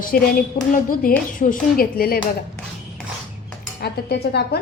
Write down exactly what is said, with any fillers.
शिऱ्याने पूर्ण दूध हे शोषून घेतलेलं आहे बघा. आता त्याच्यात आपण